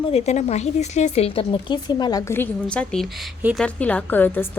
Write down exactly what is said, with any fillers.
मध्ये त्यांना माही दिसली असेल तर नक्कीच हे मला घरी घेऊन जातील हे तर तिला कळत असतं.